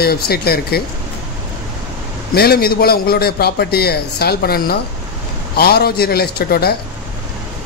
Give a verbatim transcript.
வெப்சைட்டில் இருக்குது. மேலும் இதுபோல் உங்களுடைய ப்ராப்பர்ட்டியை சேல் பண்ணணுன்னா ஆர்ஓஜி ரியல் எஸ்டேட்டோட